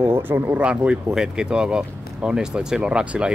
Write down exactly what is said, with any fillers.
Sun uran huippuhetki tuo, kun onnistuit silloin Raksila